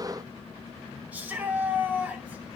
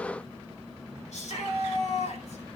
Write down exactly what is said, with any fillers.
Shit!